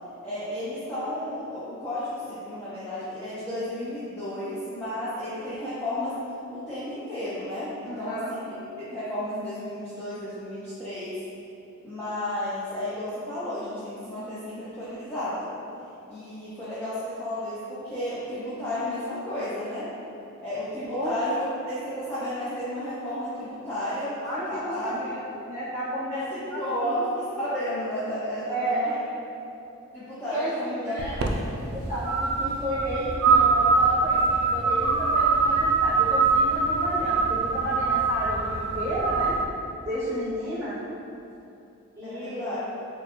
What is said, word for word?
É, eles estão. O Código Civil, na verdade, ele é de dois mil e dois, mas ele tem reformas o tempo inteiro, né? Então, assim, reformas em dois mil e vinte e dois, dois mil e vinte e três, mas é igual você falou, a gente tem que se manter sempre atualizado. E foi legal você falar isso, porque o tributário é a mesma coisa, né? É, o tributário, você está sabendo, mas teve uma reforma tributária. Ah, que tá, né? Tá acontecendo agora, você está sabendo, né? É. Tributário. É, eu estava aqui, foi meio que eu estava pensando, eu nunca tinha pensado, eu estou sempre acompanhando, eu trabalhei nessa área de inteira, né? Desde menina. E